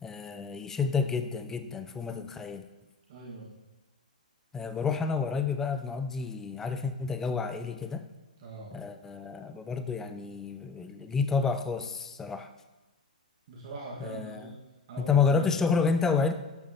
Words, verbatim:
آه، يشدك جدا جدا فوق ما تتخيل. ايوه. آه، بروح انا وقرايبي بقى بنقضي، عارف انت، جو عائلي كده. اه. آه، برضه يعني ليه طابع خاص صراحة. بصراحه فعلا. آه، انت ما جربتش تخرج انت وعيلتك